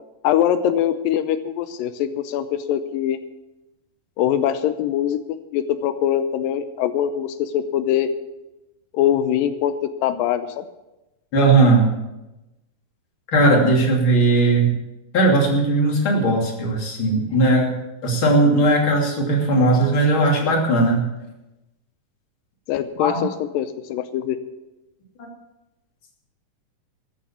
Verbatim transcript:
Agora também eu queria ver com você. Eu sei que você é uma pessoa que ouve bastante música e eu estou procurando também algumas músicas para poder ouvir enquanto eu trabalho, sabe? Aham. Cara, deixa eu ver. Cara, eu gosto muito de música gospel, assim, né? São, não é aquelas super famosas, mas eu acho bacana. Certo? Quais são os cantores que você gosta de ouvir?